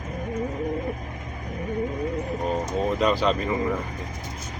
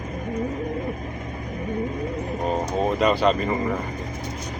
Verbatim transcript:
Oo, oo daw sabi nung natin.